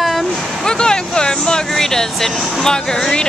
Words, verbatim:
Um, we're going for margaritas and margarita.